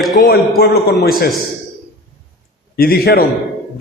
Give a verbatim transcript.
pecó el pueblo con Moisés y dijeron: